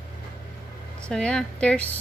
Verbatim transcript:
So yeah, there's